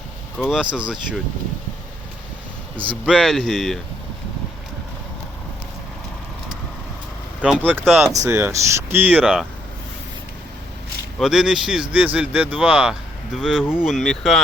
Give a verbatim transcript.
Колеса зачетні. З Бельгії. Комплектація, шкіра. один і шість дизель Д два, двигун, механіка.